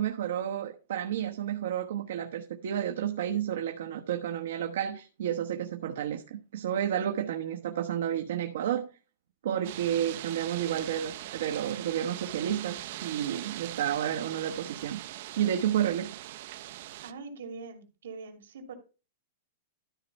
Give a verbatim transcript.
mejoró, para mí eso mejoró como que la perspectiva de otros países sobre la, tu economía local y eso hace que se fortalezca. Eso es algo que también está pasando ahorita en Ecuador, porque cambiamos igual de los, de los gobiernos socialistas y está ahora uno de oposición. Y de hecho fue reelecto. Ay, qué bien, qué bien. Sí, por...